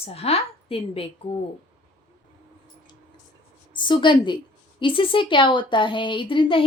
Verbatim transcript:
ಸಹ ತಿನ್ನಬೇಕು. ಸುಗಂಧಿ, ಇಸಿಸೆ ಕ್ಯಾ ಹೋತಾ ಹೈ, ಇದರಿಂದ